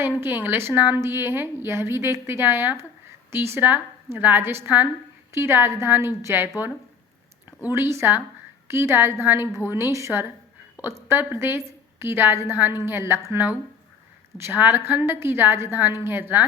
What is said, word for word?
इनके इंग्लिश नाम दिए हैं, यह भी देखते जाएं आप। तीसरा, राजस्थान की राजधानी जयपुर, उड़ीसा की राजधानी भुवनेश्वर, उत्तर प्रदेश की राजधानी है लखनऊ, झारखंड की राजधानी है रांची।